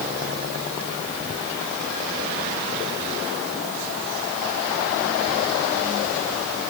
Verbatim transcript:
(no speech)